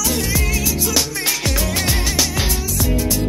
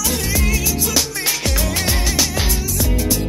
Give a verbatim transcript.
(no speech)